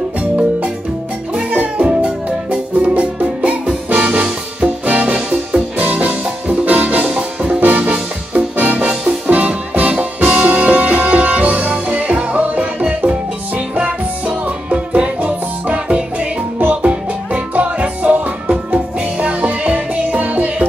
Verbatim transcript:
(no speech)